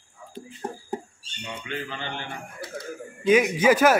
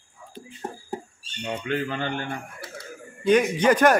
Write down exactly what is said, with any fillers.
बाफले भी बना लेना। ये ये अच्छा